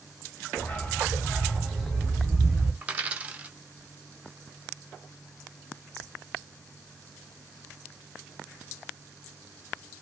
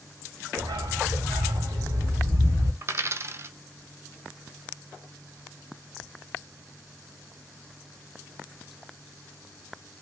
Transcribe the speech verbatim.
(no speech)